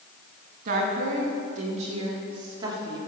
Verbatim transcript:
Darker, dingier, stuffier.